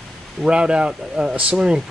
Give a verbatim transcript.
route out a swimming